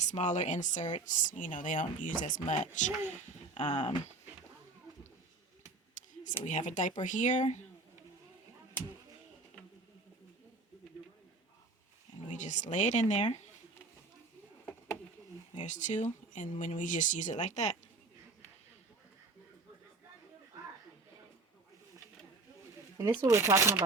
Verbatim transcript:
smaller inserts. You know, they don't use as much. Um, so we have a diaper here. And we just lay it in there. There's two. And when we just use it like that. And this is what we're talking about.